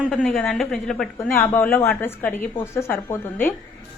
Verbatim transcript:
ఉంటుంది కదండి ఫ్రిడ్జ్లో పెట్టుకుంది, ఆ బౌల్లో వాటర్ వేసి కడిగి పోస్తే సరిపోతుంది.